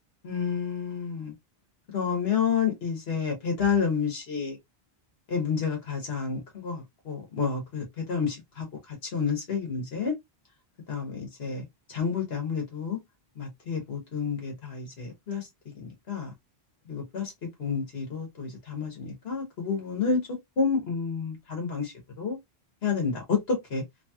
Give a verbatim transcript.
음. 그러면 이제 배달 음식의 문제가 가장 큰 것 같고 뭐 그 배달 음식하고 같이 오는 쓰레기 문제 그다음에 이제 장 볼 때 아무래도 마트의 모든 게 다 이제 플라스틱이니까 그리고 플라스틱 봉지로 또 이제 담아 주니까 그 부분을 쪼끔 음 '다른 방식으로 해야 된다.' 어떻게